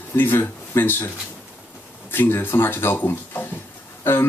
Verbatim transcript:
Lieve mensen, vrienden, van harte welkom. Um,